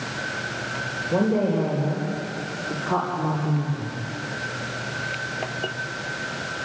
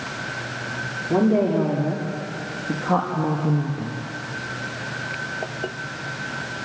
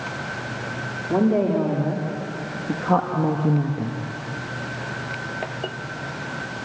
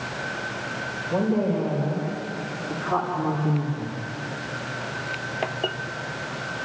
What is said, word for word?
One day, however, he caught Martin.